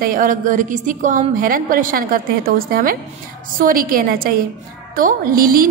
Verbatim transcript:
और अगर किसी को हम हैरान परेशान करते हैं तो उससे हमें सॉरी कहना चाहिए। तो लिली